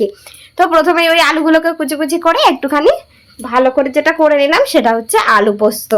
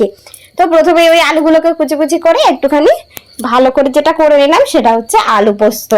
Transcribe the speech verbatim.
তো প্রথমে ওই আলুগুলোকে কুচি কুচি করে একটুখানি ভালো করে যেটা করে নিলাম সেটা হচ্ছে আলু পোস্ত।